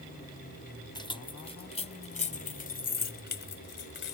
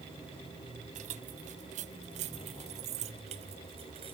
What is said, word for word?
(no speech)